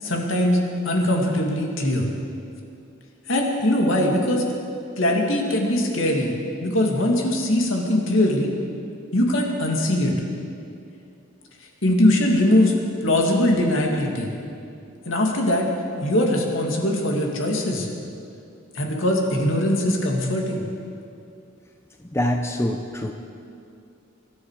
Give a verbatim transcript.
sometimes uncomfortably clear. And you know why? Because clarity can be scary. Because once you see something clearly, you can't unsee it. Intuition removes plausible deniability. And after that, you are responsible for your choices. And because ignorance is comforting. That's so true.